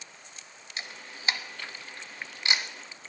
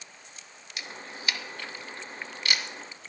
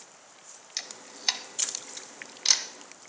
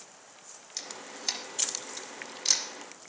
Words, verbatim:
(no speech)